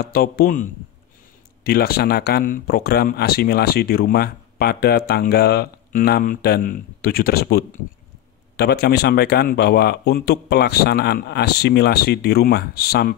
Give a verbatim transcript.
ataupun dilaksanakan program asimilasi di rumah pada tanggal enam dan tujuh tersebut. Dapat kami sampaikan bahwa untuk pelaksanaan asimilasi di rumah sampai